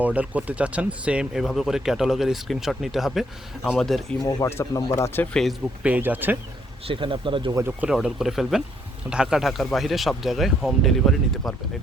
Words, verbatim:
Order করতে চাচ্ছেন same এভাবে করে ক্যাটালগের স্ক্রিনশট নিতে হবে। আমাদের ইমো হোয়াটসঅ্যাপ নাম্বার আছে, ফেসবুক পেজ আছে, সেখানে আপনারা যোগাযোগ করে অর্ডার করে ফেলবেন। ঢাকা ঢাকার বাইরে সব জায়গায় হোম ডেলিভারি নিতে পারবেন।